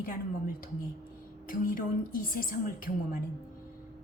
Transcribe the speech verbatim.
이라는 몸을 통해 경이로운 이 세상을 경험하는